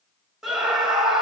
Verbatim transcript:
(no speech)